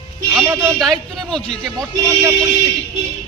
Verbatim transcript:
আমরা তো দায়িত্ব নিয়ে বলছি যে বর্তমান যা পরিস্থিতি